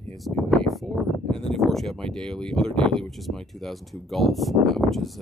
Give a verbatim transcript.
his new A four, and then of course you have my daily, other daily, which is my two thousand two Golf, uh, which is